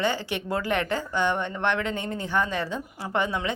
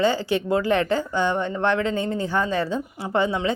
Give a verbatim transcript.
Cake ബോർഡിലായിട്ട് ഇവിടെ name Niha എന്നായിരുന്നു. അപ്പോൾ അത് നമ്മൾ